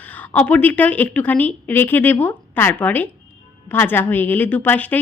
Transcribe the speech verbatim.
অপর দিকটাও একটুখানি রেখে দেব। তারপরে ভাজা হয়ে গেলে দুপাশটাই